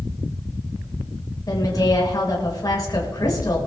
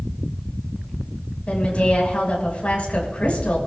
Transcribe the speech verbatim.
Then Medea held up a flask of crystal